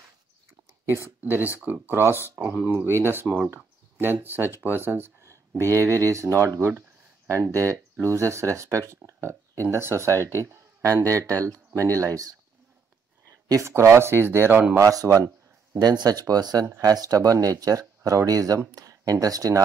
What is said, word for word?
If there is cross on Venus mount, then such person's behavior is not good and they loses respect in the society and they tell many lies. If cross is there on Mars one, then such person has stubborn nature, rowdyism, interest in